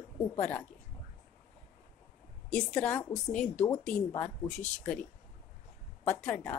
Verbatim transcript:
ऊपर आ गया। इस तरह उसने दो तीन बार कोशिश करी, पत्थर डाल